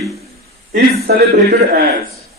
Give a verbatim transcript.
is celebrated as